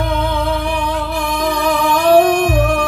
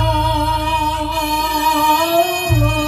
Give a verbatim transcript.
(no speech)